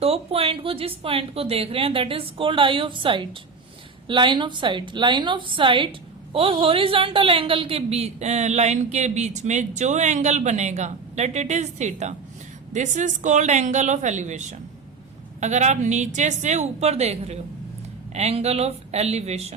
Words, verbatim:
Top point को, जिस point को देख रहे हैं, that is called I of site, line of site. Line of site और हॉरिजॉन्टल एंगल के बीच, लाइन के बीच में जो एंगल बनेगा, let it is theta, this is called angle of elevation. अगर आप नीचे से ऊपर देख रहे हो, एंगल ऑफ एलिवेशन।